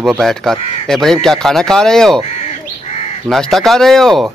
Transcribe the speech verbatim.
वो बैठकर। इब्राहिम क्या खाना खा रहे हो, नाश्ता कर रहे हो?